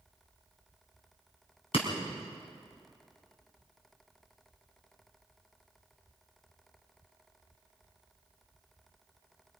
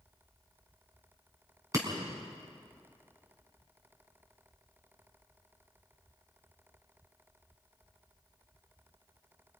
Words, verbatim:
(no speech)